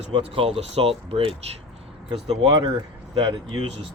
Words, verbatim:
is what's called a salt bridge, because the water that it uses